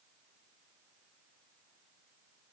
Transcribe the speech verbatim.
(no speech)